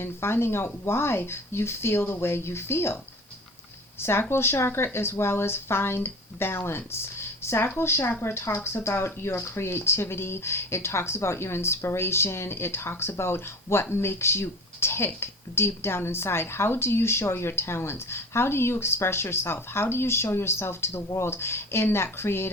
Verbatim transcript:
and finding out why you feel the way you feel. Sacral chakra, as well as find balance. Sacral chakra talks about your creativity. It talks about your inspiration. It talks about what makes you tick deep down inside. How do you show your talents? How do you express yourself? How do you show yourself to the world in that creative